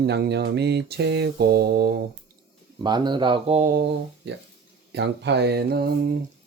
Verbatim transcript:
양념이 최고. 마늘하고 양파에는